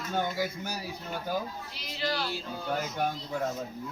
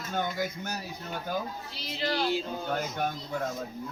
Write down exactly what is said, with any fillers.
कितना होगा इसमें? इसमें बताओ, एकांक बराबर